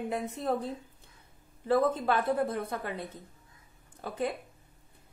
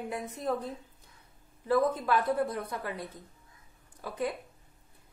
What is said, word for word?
Tendency होगी लोगों की बातों पे भरोसा करने की। ओके,